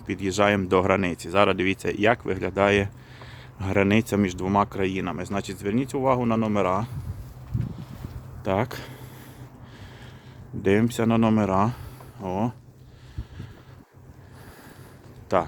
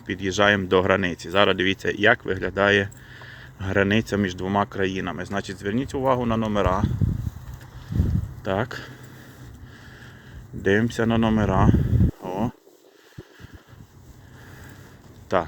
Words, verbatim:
Під'їжджаємо до границі. Зараз дивіться, як виглядає границя між двома країнами. Значить, зверніть увагу на номера. Так. Дивимося на номера. О. Так.